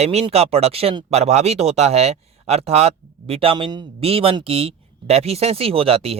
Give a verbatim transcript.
Thiamine का production प्रभावित होता है, अर्थात विटामिन बी वन की डेफिशिएंसी हो जाती है।